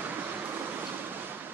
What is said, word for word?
(no speech)